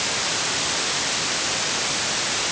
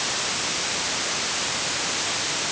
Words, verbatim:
(no speech)